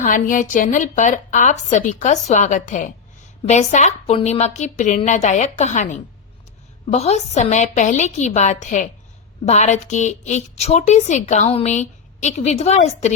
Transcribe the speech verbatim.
कहानियां चैनल पर आप सभी का स्वागत है। बैसाख पूर्णिमा की प्रेरणादायक कहानी। बहुत समय पहले की बात है। भारत के एक छोटे से गांव में एक विधवा स्त्री